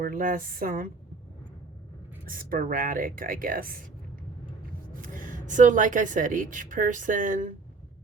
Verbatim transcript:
or less um, sporadic, I guess. So like I said, each person